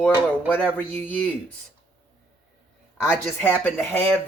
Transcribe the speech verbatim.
oil or whatever you use. I just happen to have